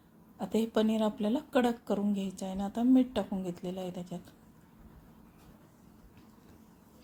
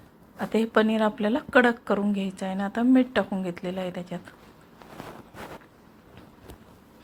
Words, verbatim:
आता हे पनीर आपल्याला कडक करून घ्यायचं आहे ना. आता मीठ टाकून घेतलेलं आहे त्याच्यात.